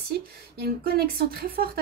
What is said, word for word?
Ici, il y a une connexion très forte